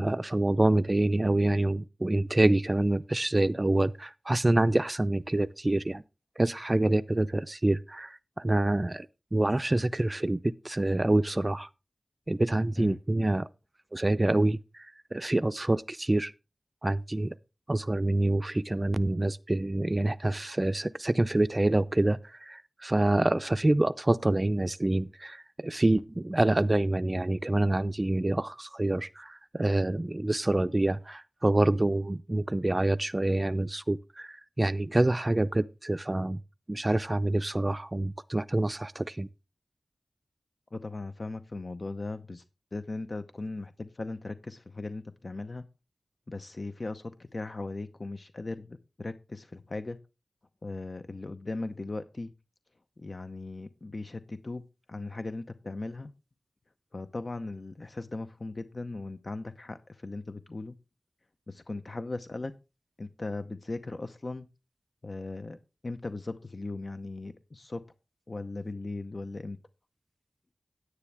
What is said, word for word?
فالموضوع مضايقني أوي يعني و وإنتاجي كمان ما بقاش زي الأول، وحاسس إن أنا عندي أحسن من كده كتير يعني، كذا حاجة ليها كذا تأثير. أنا ما باعرفش أذاكر في البيت أوي بصراحة، البيت عندي إمم. الدنيا مزعجة أوي، في أطفال كتير، عندي أصغر منّي وفي كمان ناس ب يعني إحنا في ساك ساكن في بيت عيلة وكده، ف ففي بقى أطفال طالعين نازلين، في قلق دايمًا يعني، كمان أنا عندي ليّا أخ صغير آآ لسه رضيع، فبرضه ممكن بيعيّط شوية يعمل صوت، يعني كذا حاجة بجد، فمش عارف أعمل إيه بصراحة وكنت محتاج نصيحتك يعني. آه طبعًا أنا فاهمك في الموضوع ده، بالذات إن أنت تكون محتاج فعلًا تركّز في الحاجة اللي أنت بتعملها، بس في أصوات كتيرة حواليك ومش قادر تركّز في الحاجة آآ اللي قدّامك دلوقتي، يعني بيشتتوك عن الحاجة اللي أنت بتعملها، فطبعًا الإحساس ده مفهوم جدًا وأنت عندك حق في اللي أنت بتقوله، بس كنت حابب أسألك أنت بتذاكر أصلًا آآ إمتى بالضبط في اليوم، يعني الصبح والّا بالليل والّا إمتى؟